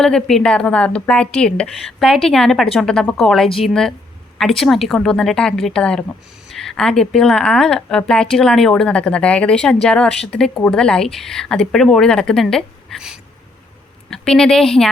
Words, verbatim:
Guppy ഉണ്ടായിരുന്നതായിരുന്നു. Platy ഉണ്ട്. Platy ഞാൻ പഠിച്ചുകൊണ്ടിരുന്നപ്പോൾ കോളേജിൽ നിന്ന് അടിച്ചു മാറ്റിക്കൊണ്ടുവന്ന് എൻ്റെ ടാങ്കിലിട്ടതായിരുന്നു. ആ ഗപ്പികൾ ആ പ്ലാറ്റുകളാണ് ഈ ഓടി നടക്കുന്നത്. ഏകദേശം അഞ്ചാറ് വർഷത്തിന് കൂടുതലായി അതിപ്പോഴും ഓടി നടക്കുന്നുണ്ട്. പിന്നെ ഇതേ ഞാൻ